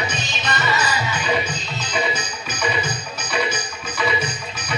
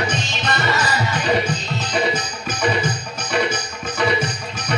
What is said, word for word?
(no speech)